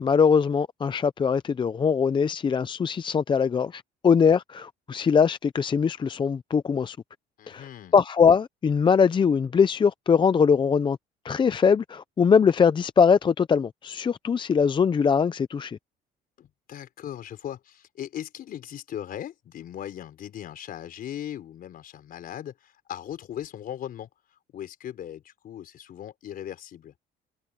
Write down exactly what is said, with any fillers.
Malheureusement, un chat peut arrêter de ronronner s'il a un souci de santé à la gorge, au nerf ou si l'âge fait que ses muscles sont beaucoup moins souples. Mhm. Parfois, une maladie ou une blessure peut rendre le ronronnement très faible ou même le faire disparaître totalement, surtout si la zone du larynx est touchée. D'accord, je vois. Et est-ce qu'il existerait des moyens d'aider un chat âgé ou même un chat malade à retrouver son ronronnement? Ou est-ce que, ben, du coup, c'est souvent irréversible?